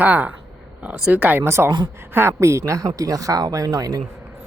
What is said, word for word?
ถ้าซื้อไก่มาสองห้าปีกนะเขากินกับข้าวไปหน่อยนึง